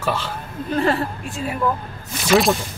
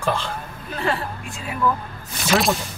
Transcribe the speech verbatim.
かいちねんごそういうこと。